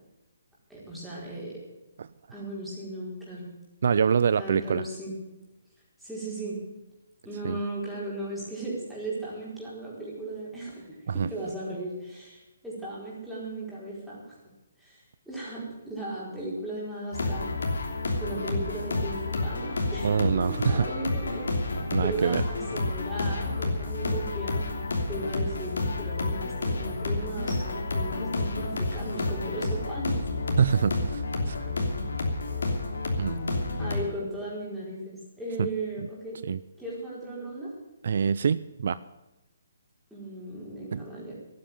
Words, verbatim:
Eh, o sea, eh, ah, bueno, sí, no, claro. No, yo hablo de la Claro, claro, película. sí. Sí, sí, sí. No, Sí. no, no, claro, no, es que él estaba mezclando la película de... Te vas a reír. Estaba mezclando en mi cabeza la, la película de Madagascar con la película de Kung Fu Panda. Oh, no, Estaba diciendo que nada que iba ver. a asegurar con toda mi confianza que iba a decir, pero bueno, es que en la película de Madagascar los animales no son africanos como los osos. Ay, con todas mis narices. Eh, Sí. ok, ¿quieres jugar otra ronda? Eh, sí, va. Mm, venga, vale.